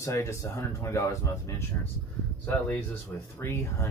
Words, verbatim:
Say just one hundred twenty dollars a month in insurance. So that leaves us with three hundred